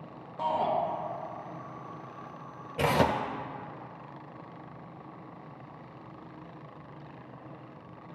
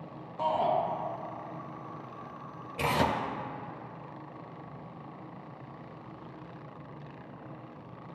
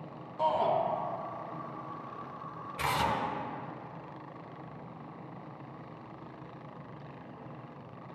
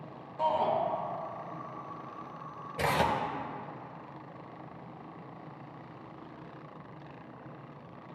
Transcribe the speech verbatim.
(no speech)